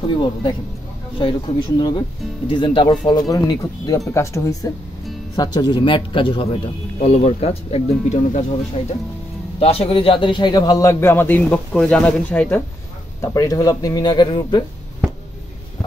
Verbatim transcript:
খুবই বড় দেখেন শাড়িটা খুবই সুন্দর হবে ডিজাইনটা আবার ফলো করেন নিখুঁত আপনার কাজটা হয়েছে সাচ্চা জুড়ি ম্যাট কাজের হবে এটা অল ওভার কাজ একদম পিটানো কাজ হবে শাড়িটা তো আশা করি যাদের এই শাড়িটা ভালো লাগবে আমাদের ইনবক্স করে জানাবেন শাড়িটা তারপর এটা হলো আপনি মিনাকারের উপরে